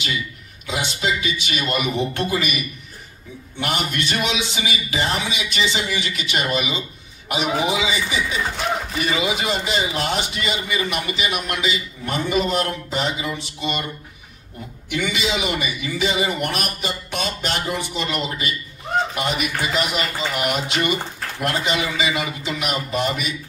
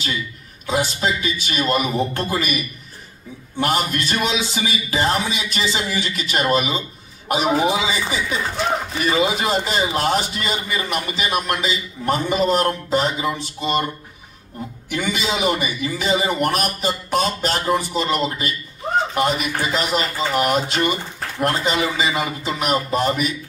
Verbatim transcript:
Respect ఇచ్చి వాళ్ళు ఒప్పుకుని నా విజువల్స్ ని డామినేట్ చేసే మ్యూజిక్ ఇచ్చారు వాళ్ళు. అది ఓన్లీ ఈ రోజు అంటే లాస్ట్ ఇయర్ మీరు నమ్మితే నమ్మండి, మంగళవారం బ్యాక్గ్రౌండ్ స్కోర్ ఇండియాలోనే ఇండియాలోనే one of the top background score లో ఒకటి. అది బికాస్ ఆఫ్ అజ్జు, వెనకాల ఉండే నడుపుతున్న బాబీ.